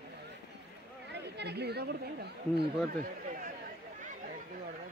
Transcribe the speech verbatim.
ಕೊಡ್ತೆ